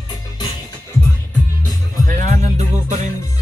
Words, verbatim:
Kailangan ng dugo pa rin